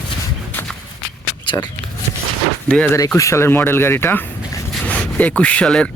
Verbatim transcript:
চার দুই হাজার একুশ সালের মডেল গাড়িটা, একুশ সালের